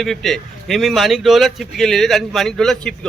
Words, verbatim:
बिबटे हे मी माणिक डोहला शिफ्ट केलेले आणि माणिक डोहला शिफ्ट